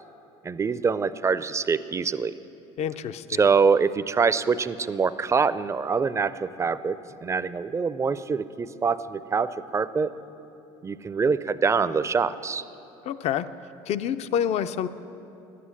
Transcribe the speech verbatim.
and these don't let charges escape easily. Interesting. So if you try switching to more cotton or other natural fabrics and adding a little moisture to key spots on your couch or carpet, you can really cut down on those shocks. Okay. Could you explain why some